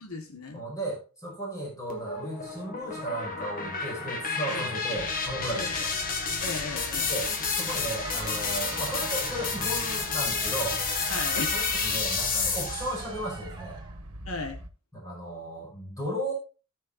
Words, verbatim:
そうですね。で、そこに、えっと、上に新聞紙かなんかを置いて、そこに綱を乗せて、カモフラージュして、で、そこで、あの、まあ、これは基本なんですけど、はい。その時ね、なんか、オプションを仕掛けましてですね、はい。なんかあの、ドロー